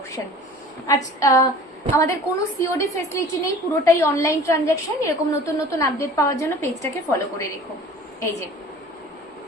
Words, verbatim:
Option. আজ আমাদের কোনো সিওডি ফেসিলিটি নেই, পুরোটাই অনলাইন ট্রানজাকশন। এরকম নতুন নতুন আপডেট পাওয়ার জন্য পেজটাকে ফলো করে রেখো। এই যে